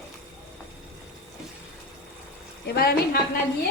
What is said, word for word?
এবার আমি ঢাকনা দিয়ে